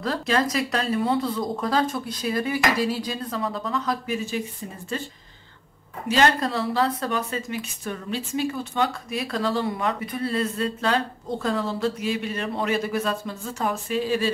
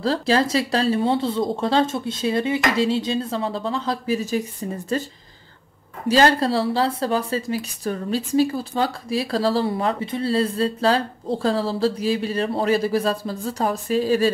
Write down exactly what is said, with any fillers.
Gerçekten limon tuzu o kadar çok işe yarıyor ki deneyeceğiniz zaman da bana hak vereceksinizdir. Diğer kanalımdan size bahsetmek istiyorum. Ritmik Mutfak diye kanalım var. Bütün lezzetler o kanalımda diyebilirim. Oraya da göz atmanızı tavsiye ederim.